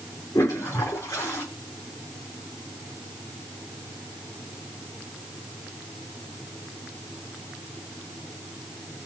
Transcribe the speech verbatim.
(no speech)